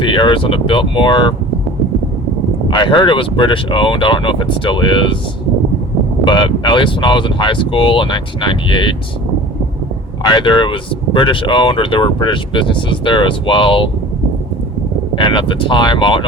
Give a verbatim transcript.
The Arizona Biltmore, I heard it was British owned. I don't know if it still is, but at least when I was in high school in nineteen ninety-eight, either it was British owned or there were British businesses there as well. And at the time, I don't